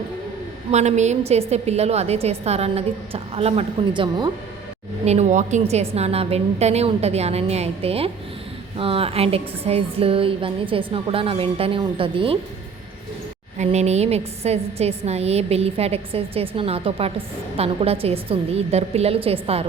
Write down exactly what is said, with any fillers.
మనం ఏం చేస్తే పిల్లలు అదే చేస్తారన్నది చాలా మటుకు నిజము. నేను వాకింగ్ చేసినా నా వెంటనే ఉంటుంది అనన్య అయితే, అండ్ ఎక్సర్సైజ్లు ఇవన్నీ చేసినా కూడా నా వెంటనే ఉంటుంది. అండ్ నేను ఏం ఎక్సర్సైజ్ చేసినా, ఏ బెల్లీ ఫ్యాట్ ఎక్సర్సైజ్ చేసినా నాతో పాటు తను కూడా చేస్తుంది. ఇద్దరు పిల్లలు చేస్తారు.